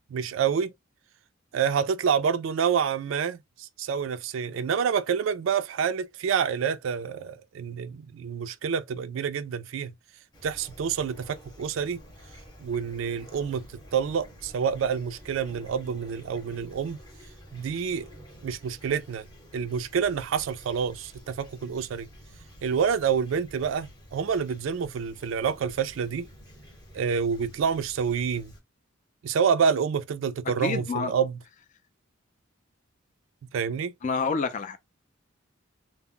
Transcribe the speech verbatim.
مش قوي. آه، هتطلع برضو نوعا ما سوي نفسيا. انما انا بكلمك بقى في حالة في عائلات آه، ان المشكلة بتبقى كبيرة جدا فيها، بتحصل توصل لتفكك اسري، وان الام بتتطلق، سواء بقى المشكلة من الاب من ال- او من الام. دي مش مشكلتنا. المشكلة ان حصل خلاص التفكك الاسري. الولد او البنت بقى هما اللي بيتظلموا في ال- في العلاقة الفاشلة دي. آه، وبيطلعوا مش سويين، سواء بقى الام بتفضل تكرههم اكيد. في ما الاب. فاهمني؟ انا هقول لك على حاجه.